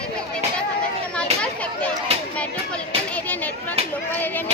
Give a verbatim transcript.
metropolitan area network, local area